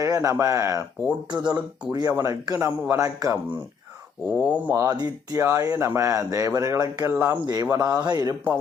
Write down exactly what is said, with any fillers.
நம. போற்றுதலுக்குரியவனுக்கு நம் வணக்கம். ஓம் ஆதித்யாய நம. தேவர்களுக்கெல்லாம் தேவனாக இருப்பவன்